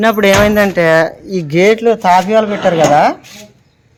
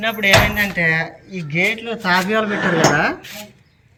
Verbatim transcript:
చిన్నప్పుడు ఏమైందంటే ఈ గేట్లు తాపియాలు పెట్టారు కదా,